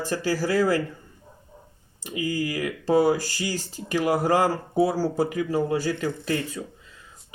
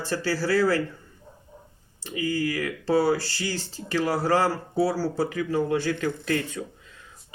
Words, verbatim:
гривень і по шість кілограм корму потрібно вложити в птицю.